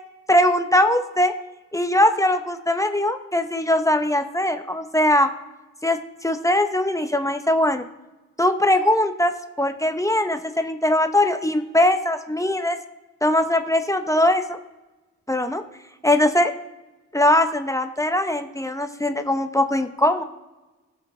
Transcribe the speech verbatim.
preguntaba usted y yo hacía lo que usted me dijo que sí yo sabía hacer. O sea, si, es, si usted desde un inicio me dice, bueno, tú preguntas por qué vienes, haces el interrogatorio, y pesas, mides, tomas la presión, todo eso, pero no. Entonces lo hacen delante de la gente y uno se siente como un poco incómodo.